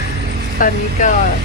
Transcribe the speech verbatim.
ตอนนี้ก็